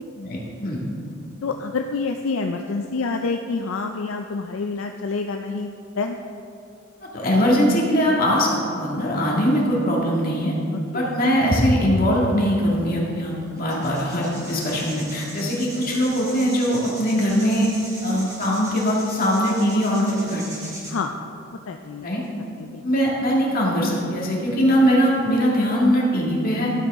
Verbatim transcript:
Right. हुँ। तो अगर कोई ऐसी इमरजेंसी आ जाए कि हाँ भैया अब तुम्हारे बिना चलेगा नहीं, देन? हाँ, तो इमरजेंसी के लिए आप आ सकते हो अंदर, आने में कोई प्रॉब्लम नहीं है। ओके। बट मैं ऐसे इन्वॉल्व नहीं करूँगी अपने आप को बार-बार हर डिस्कशन में। जैसे कि कुछ लोग होते हैं जो अपने घर में अ, काम के वक़्त सामने टीवी ऑन करके बैठे हैं, हाँ, होता है कई राइट? घर पे, बिल्कुल। मैं मैं नहीं काम कर सकती ऐसे, क्योंकि ना मेरा मेरा ध्यान ना टीवी पे है